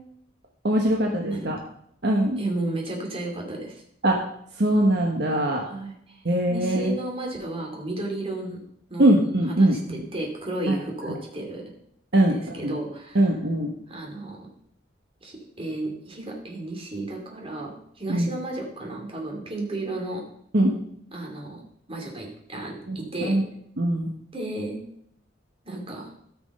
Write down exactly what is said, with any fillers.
面白かったですか？うん。え、もうめちゃくちゃ良かったです。あ、そうなんだ。はい。へ西え。の魔女はこう緑色のうんうんう肌してん。て、黒はいい服を着はい。てるうんんですけど、うん。うんうん。あの、ひ、えーひが、えー西だから、東のうん。魔女かな多分ピンク色の、うん。あの、魔女がい、あ、いて、うん。うん。で、なんか、